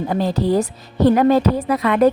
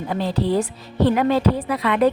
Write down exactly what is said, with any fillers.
อะเมทิสหินอะเมทิสนะคะได้